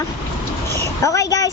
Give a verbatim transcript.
Okay guys,